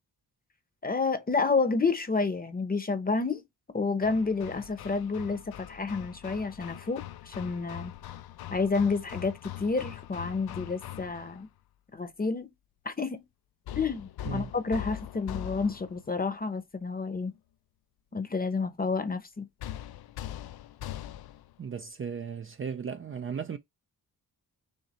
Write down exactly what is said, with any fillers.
آآ لأ هو كبير شوية، يعني بيشبّعني، وجنبي للأسف Red Bull لسه فاتحاها من شوية عشان أفوق، عشان عايزة أنجز حاجات كتير، وعندي لسه غسيل. إمم. أنا باكره هاغسل وأنشر بصراحة، بس اللي هو إيه، قُلت لازم أفوّق نفسي. بس شايف لأ، أنا عامةً